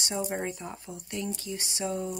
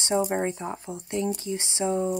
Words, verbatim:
So very thoughtful. Thank you so